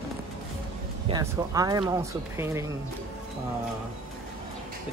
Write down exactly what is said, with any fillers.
Yeah, so I am also painting uh, the